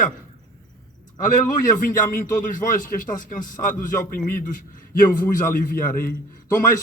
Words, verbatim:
Aleluia, vinde a mim todos vós que estáis cansados e oprimidos, e eu vos aliviarei. Tomai